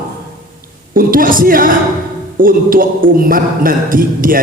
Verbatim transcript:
Untuk siapa? Untuk umat nanti dia